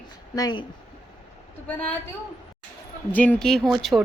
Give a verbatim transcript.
नहीं तो बनाती हूँ। जिनकी हो छोटी